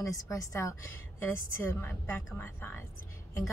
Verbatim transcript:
and it's pressed out, and it's to my back of my thighs.